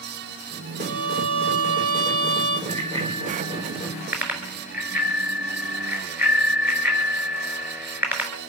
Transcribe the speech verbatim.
(no speech)